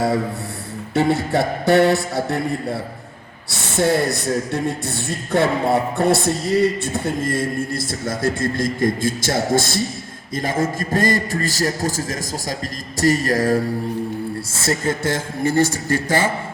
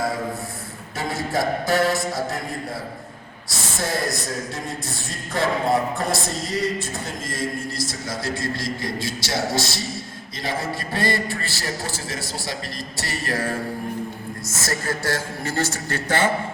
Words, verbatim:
deux mille quatorze à deux mille seize deux mille dix-huit comme conseiller du Premier ministre de la République du Tchad aussi. Il a occupé plusieurs postes de responsabilité, euh, secrétaire ministre d'État